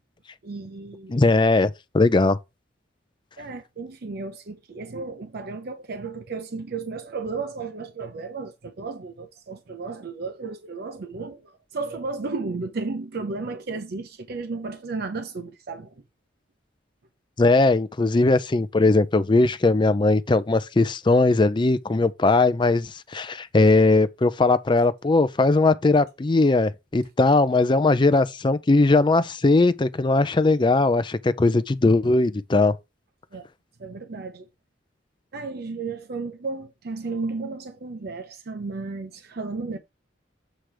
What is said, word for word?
E, É, legal. é, enfim, eu sinto que esse é um, um padrão que eu quebro, porque eu sinto que os meus problemas são os meus problemas, os problemas dos outros são os problemas dos outros, os problemas do mundo são os problemas do mundo. Tem um problema que existe que a gente não pode fazer nada sobre, sabe? É, inclusive assim, por exemplo, eu vejo que a minha mãe tem algumas questões ali com meu pai, mas é, para eu falar para ela, pô, faz uma terapia e tal, mas é uma geração que já não aceita, que não acha legal, acha que é coisa de doido e tal. É, isso é verdade. Ai, Júlia, foi muito bom. Tá sendo muito boa nossa conversa, mas falando mesmo.